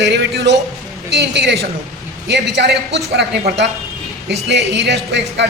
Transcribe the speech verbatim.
derivative लो कि integration लो, ये बेचारे को कुछ फर्क नहीं पड़ता, इसलिए ई रेज़ टू एक्स का